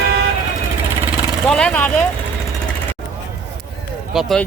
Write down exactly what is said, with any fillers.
চলেন আরে কত